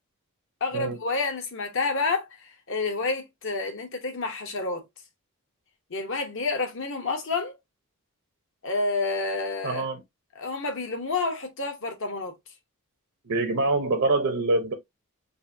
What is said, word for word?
أغرب مم. هواية أنا سمعتها بقى، آه، هواية آه، إن أنت تجمع حشرات. يعني الواحد بيقرف منهم أصلا. آه، اه، هما بيلموها ويحطوها في برطمانات. بيجمعهم بغرض الض-